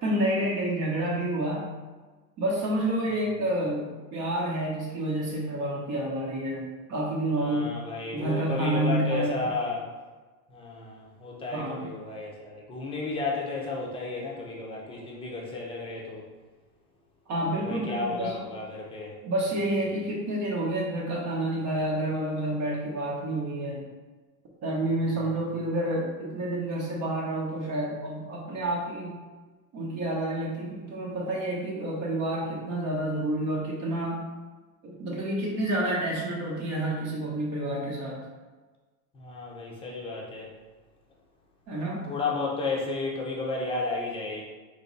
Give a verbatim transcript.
नहीं नहीं नहीं, झगड़ा नहीं हुआ। बस समझ लो ये एक अ, प्यार है जिसकी वजह से घर वालों की याद आ रही है। काफी दिन हो गए, हाँ भाई, घर वो का कभी खाना नहीं कभार तो खाया। ऐसा। हाँ, होता है हाँ। कभी कभार ऐसा है, घूमने भी जाते तो ऐसा होता ही है ना, कभी कभार कुछ दिन भी घर से अलग रहे तो हाँ कि भाई बिल्कुल क्या बिल्कुल। हो रहा बस होगा घर पे। बस यही है कि कितने दिन हो गए घर का खाना नहीं खाया, घर वालों के साथ बैठ के बात नहीं हुई है। फैमिली में समझो कि अगर इतने दिन घर से बाहर रहो तो शायद अब अपने आप ही उनकी याद आने लगती है, क्योंकि तुम्हें पता ही है कि अ, परिवार कितना ज्यादा जरूरी है और कितना मतलब ये कितनी ज्यादा अटैचमेंट होती है हर किसी को अपने परिवार के साथ। हाँ भाई, सच बात है। है ना। थोड़ा बहुत तो ऐसे कभी कभार याद आ ही जाए।